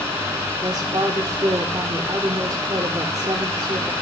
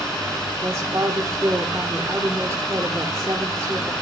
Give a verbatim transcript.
As Audra stood upon the outermost part of that seventh circle